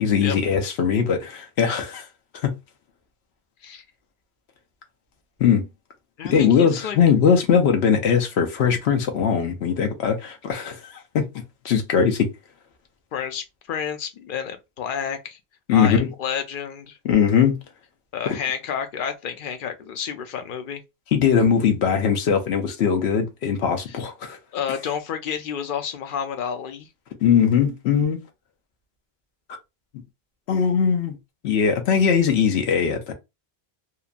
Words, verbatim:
He's an Yep. easy S for me, but yeah. Hmm. I Dang, think Will, he's like, dang, Will Smith would have been an S for Fresh Prince alone when you think about it. Just crazy. Fresh Prince, Men in Black, I Am Hmm. Legend, hmm uh, Hancock. I think Hancock is a super fun movie. He did a movie by himself and it was still good. Impossible. Uh, don't forget he was also Muhammad Ali. hmm hmm Um, yeah, I think yeah, he's an easy A, I think.